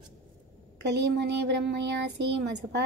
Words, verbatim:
कली म्हणे ब्रह्मयासी मज